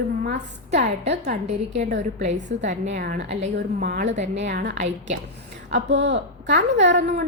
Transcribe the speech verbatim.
മസ്റ്റായിട്ട് കണ്ടിരിക്കേണ്ട ഒരു പ്ലേസ് തന്നെയാണ്, അല്ലെങ്കിൽ ഒരു മാള് തന്നെയാണ് ഐക്യ. അപ്പോൾ കാരണം വേറൊന്നും